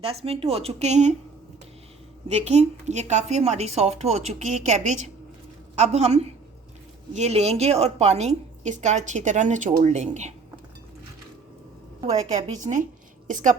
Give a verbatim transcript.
दस मिनट हो चुके हैं। देखें ये काफ़ी हमारी सॉफ्ट हो चुकी है कैबेज। अब हम ये लेंगे और पानी इसका अच्छी तरह निचोड़ लेंगे। हुआ है कैबेज ने, इसका